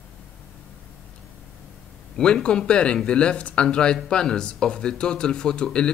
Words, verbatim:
When comparing the left and right panels of the total photoelectric